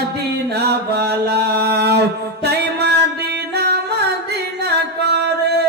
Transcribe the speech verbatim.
Medina বালাও তাই